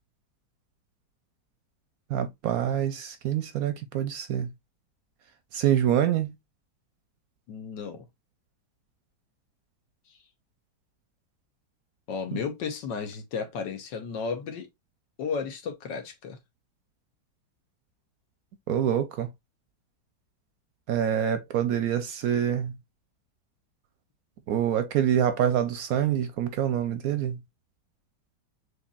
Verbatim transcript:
Rapaz, quem será que pode ser? Sejuane? Não. Ó, meu personagem tem aparência nobre ou aristocrática? Ô, louco. É, poderia ser o, aquele rapaz lá do sangue, como que é o nome dele?